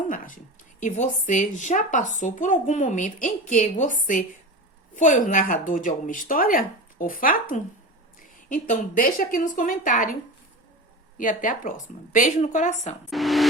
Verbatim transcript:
personagem. E você já passou por algum momento em que você foi o narrador de alguma história ou fato? Então deixa aqui nos comentários e até a próxima. Beijo no coração.